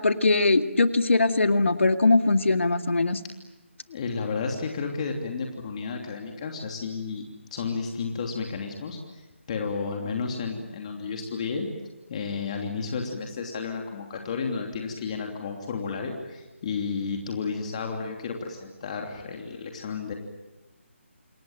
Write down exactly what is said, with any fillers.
Porque yo quisiera hacer uno, pero ¿cómo funciona más o menos? Eh, la verdad es que creo que depende por unidad académica, o sea, sí son distintos mecanismos, pero al menos en, en donde yo estudié, eh, al inicio del semestre sale una convocatoria en donde tienes que llenar como un formulario y tú dices, ah, bueno, yo quiero presentar el examen de